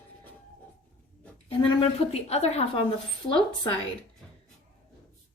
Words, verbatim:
And then I'm going to put the other half on the float side.